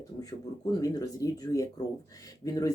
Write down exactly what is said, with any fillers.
тому що буркун, він розріджує кров. Він